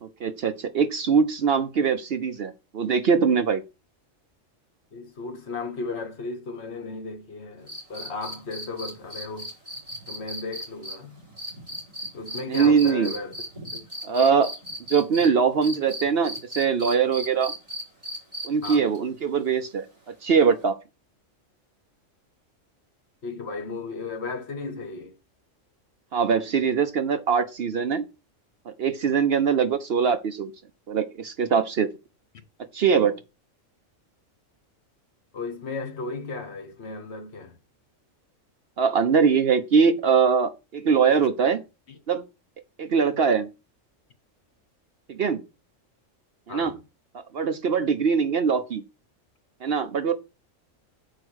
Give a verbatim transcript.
Okay, अच्छा अच्छा। एक सूट्स नाम की वेब सीरीज है, वो देखी है तुमने भाई? ये सूट्स नाम की वेब सीरीज तो मैंने नहीं देखी है, पर आप जैसा बता रहे हो तो मैं देख लूंगा। उसमें क्या नहीं, होता नहीं। है आ, जो अपने लॉ फर्म्स रहते हैं ना, जैसे लॉयर वगैरह, उनकी हाँ। है वो, उनके ऊपर बेस्ड है। अच्छी है बट काफी। ठीक है भाई, मूवी वेब सीरीज है ये? हाँ वेब सीरीज है, इसके अंदर आठ सीजन है और एक सीजन के अंदर लगभग सोलह एपिसोड है, तो लाइक इसके हिसाब से अच्छी है। बट तो इसमें स्टोरी क्या है, इसमें अंदर क्या है? आ, अंदर ये है कि आ, एक लॉयर होता है, मतलब एक लड़का है, ठीक है है ना, हाँ बट उसके पास डिग्री नहीं है लॉ की, है ना, बट वो